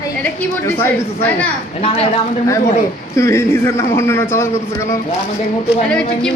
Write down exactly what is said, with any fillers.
এটা কিবোর্ড দিছে না না এটা আমাদের মোটু। তুমি নিজের নাম অন্য নাম চালান করতেছ কেন? আমাদের মোটু ভাই।